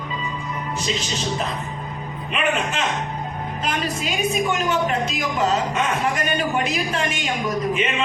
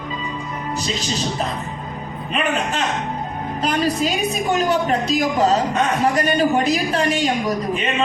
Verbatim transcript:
ಶಿಕ್ಷಿಸುತ್ತಾನೆ. ನೋಡೋಣ. ನಾನು ಸೇರಿಸಿಕೊಳ್ಳುವ ಪ್ರತಿಯೊಬ್ಬ ಮಗನನ್ನು ಹೊಡೆಯುತ್ತಾನೆ ಎಂಬುದು